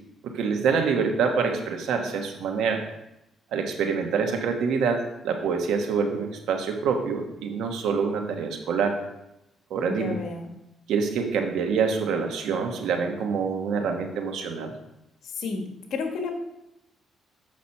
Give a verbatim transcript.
porque les da la libertad para expresarse a su manera. Al experimentar esa creatividad, la poesía se vuelve un espacio propio y no solo una tarea escolar. Ahora Ya dime, veo. ¿quieres que cambiaría su relación si la ven como una herramienta emocional? Sí, creo que la